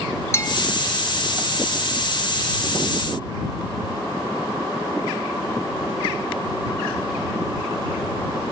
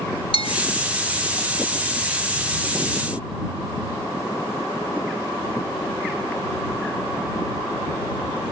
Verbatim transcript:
(no speech)